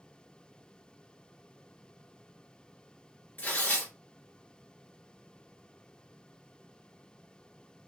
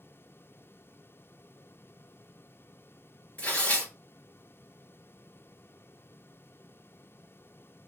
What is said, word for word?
(no speech)